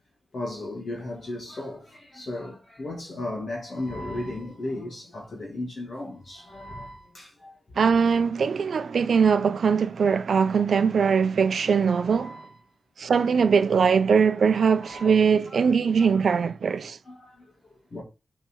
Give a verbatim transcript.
puzzle you have just solved. So, what's uh, next on your reading list after the ancient Romans? I'm thinking of picking up a contempor- uh, contemporary fiction novel, something a bit lighter, perhaps with engaging characters.